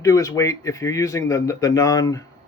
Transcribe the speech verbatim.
do is wait. If you're using the, the non